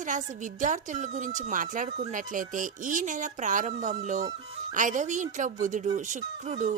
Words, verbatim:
రాశి విద్యార్థుల గురించి మాట్లాడుకున్నట్లయితే ఈ నెల ప్రారంభంలో ఐదవ ఇంట్లో బుధుడు, శుక్రుడు